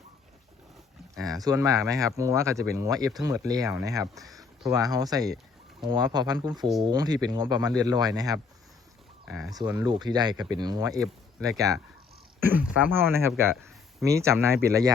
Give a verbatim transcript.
อ่าส่วนมากนะครับงัวก็จะเป็นงัวเอฟทั้งหมดแล้วนะครับเพราะว่าเขาใส่งัวพอพันธุ์คุ้มฝูงที่เป็นงัวประมาณเดือนลอยนะครับอ่าส่วนลูกที่ได้ก็เป็นงัวเอฟและก็ ฟาร์มเฮานะครับก็มีจำหน่ายเป็นระยะ